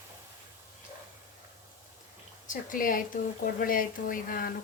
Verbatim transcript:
ಚಕ್ಲಿ ಆಯಿತು, ಕೋಡ್ಬಳೆ ಆಯಿತು. ಈಗ